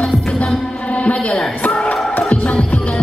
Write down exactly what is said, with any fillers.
Magulars.